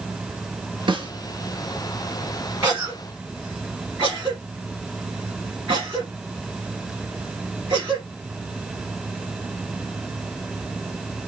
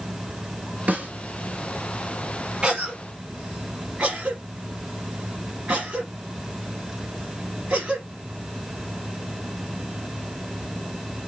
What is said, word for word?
(no speech)